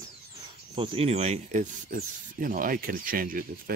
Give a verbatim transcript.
But anyway, it's it's you know, I can change it. It's